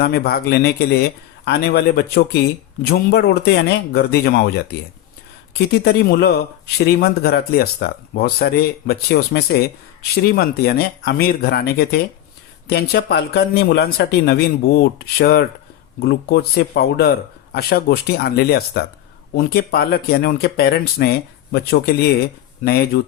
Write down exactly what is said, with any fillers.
में भाग लेने के लिए आने वाले बच्चों की झुंबड उडते यानी गर्दी जमा हो जाती है। कितीतरी मुलं श्रीमंत घरातली असतात, बहुत सारे बच्चे उसमें से श्रीमंत यानी अमीर घराने के थे। त्यांच्या पालकांनी मुलांसाठी नवीन बूट, शर्ट, ग्लूकोजचे पाउडर अशा गोष्टी आणलेल्या असतात। उनके पालक यानी उनके पेरेंट्स ने बच्चों के लिए नए जूते